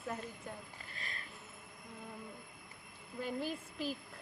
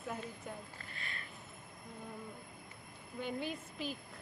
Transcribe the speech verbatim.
Sahari Chand. Um, when we speak